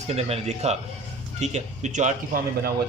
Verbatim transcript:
इसके अंदर मैंने देखा, ठीक है, तो चार्ट की फॉर्म में बना हुआ